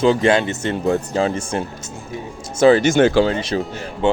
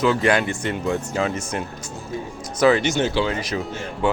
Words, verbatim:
talk behind the scene, but you're on the scene. Sorry, this is not a comedy show, but